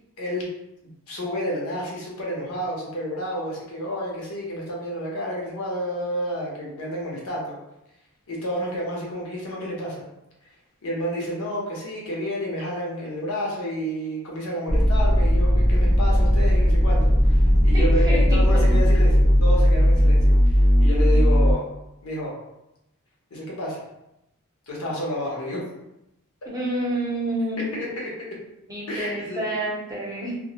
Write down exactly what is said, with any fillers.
Él sube de la nada así súper enojado, súper bravo, así que, oye, que sí, que me están viendo la cara, que, se mueva, que me andan molestando. Y todos nos quedamos así como que, ¿y este man qué le pasa? Y el man dice, no, que sí, que viene y me jalan el brazo y comienzan a molestarme. Y yo, ¿qué, qué les pasa a ustedes? Y no sé cuánto. Y yo le digo, todos se quedan en silencio, todos se quedaron en silencio. Y yo le digo, mijo, dice, ¿qué pasa? Tú estabas solo abajo, le digo. Mm, interesante.